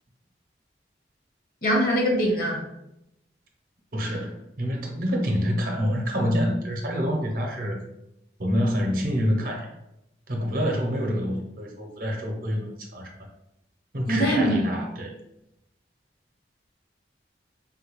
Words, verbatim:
阳台那个顶啊。不是，因为它那个顶它看我们是看不见的，就是它这个东西它是我们很轻易就能看见。在古代的时候没有这个东西，所以说古代时候会用什么用纸古代没有。来抵达。对，